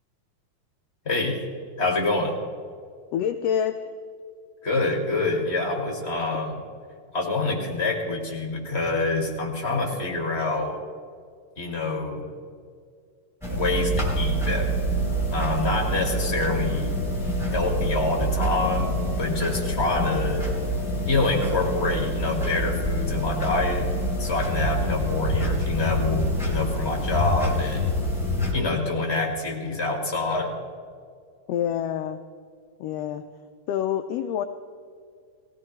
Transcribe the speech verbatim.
Hey, how's it going? Good, good. Good, good. Yeah, I was um I was wanting to connect with you because I'm trying to figure out, you know, ways to eat better. Um, not necessarily healthy all the time, but just trying to, you know, incorporate, you know, better foods in my diet so I can have, you know, more energy level, you know, for my job and, you know, doing activities outside. Yeah, yeah. So if you want